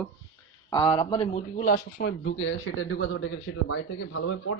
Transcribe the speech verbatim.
আর আপনার এই মুরগিগুলো সবসময় ঢুকে সেটা ঢুকাতে হবে সেটা বাইরে থেকে ভালোভাবে পট